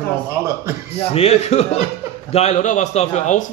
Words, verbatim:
Normale. Ja. Sehr gut. Geil, oder? Was da für ja. Auswahl